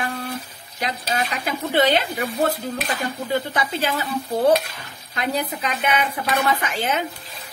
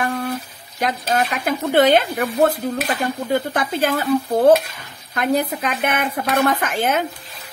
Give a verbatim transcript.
kacang puder ya, rebus dulu kacang puder tuh, tapi jangan empuk, hanya sekadar separuh masak ya.